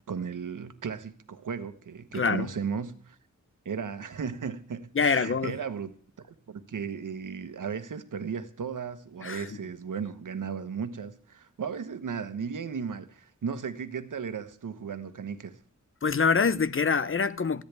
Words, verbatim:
con el clásico juego que, que Claro, conocemos, era, ya era God. era brutal, porque eh, a veces perdías todas, o a veces, bueno, ganabas muchas, o a veces nada, ni bien ni mal. No sé, ¿qué, qué tal eras tú jugando canicas? Pues la verdad es de que era, era como